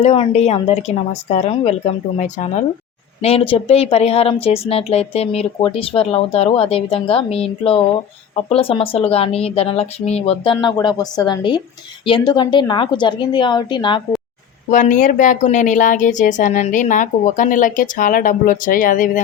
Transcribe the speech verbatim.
Hello అండి, అందరికీ నమస్కారం. Welcome to my channel. నేను చెప్పే ఈ పరిహారం చేసినట్లయితే మీరు కోటీశ్వరులు అవుతారు. అదేవిధంగా మీ ఇంట్లో అప్పుల సమస్యలు కానీ ధనలక్ష్మి వద్దన్నా కూడా వస్తుందండి. ఎందుకంటే నాకు జరిగింది కాబట్టి. నాకు వన్ ఇయర్ బ్యాక్ నేను ఇలాగే చేశానండి. నాకు ఒక నెలకే చాలా డబ్బులు వచ్చాయి. అదేవిధంగా